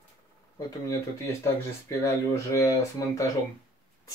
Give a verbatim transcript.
Вот у меня тут есть также спираль уже с монтажом.